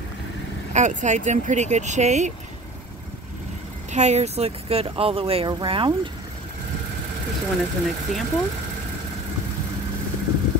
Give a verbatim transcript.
Outside's in pretty good shape. Tires look good all the way around. Here's one as an example.